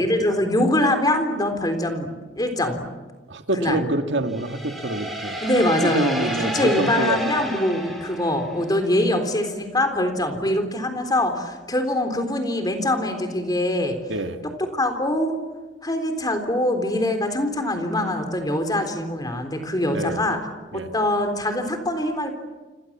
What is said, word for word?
예를 들어서 욕을 하면 너 별점 일 점. 학교처럼 그렇게 하는구나. 학교처럼 이렇게. 네, 맞아요. 규칙 위반하면 뭐 그거 뭐 넌 예의 없이 했으니까 별점 뭐 이렇게 하면서 결국은 그분이 맨 처음에 이제 되게 네. 똑똑하고 활기차고 미래가 창창한 유망한 어떤 여자 주인공이 나왔는데 그 여자가 네. 어떤 작은 사건에 휘말